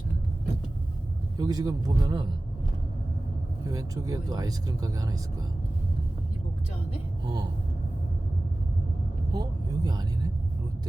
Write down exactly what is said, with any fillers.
여기 지금 보면은 왼쪽에도 뭐 아이스크림 가게 하나 있을 거야. 이 목자 안에? 어. 어? 여기 아니네? 롯데